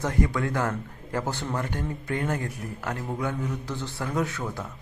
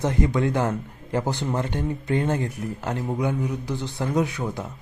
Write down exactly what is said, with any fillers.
हे बलिदान यापासून मराठ्यांनी प्रेरणा घेतली आणि मुघलांविरुद्ध जो संघर्ष होता